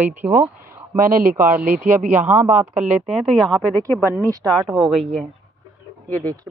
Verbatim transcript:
गई थी वो मैंने निकाल ली थी। अब यहाँ बात कर लेते हैं। तो यहाँ पे देखिए बननी स्टार्ट हो गई है, ये देखिए